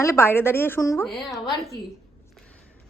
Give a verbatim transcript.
তাহলে বাইরে দাঁড়িয়ে শুনবো। হ্যাঁ আবার কি,